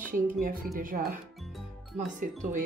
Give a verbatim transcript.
Ting, minha filha já macetou ele.